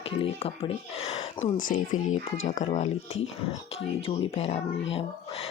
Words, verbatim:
के लिए कपड़े, तो उनसे फिर ये पूजा करवा ली थी कि जो भी पैराबनी है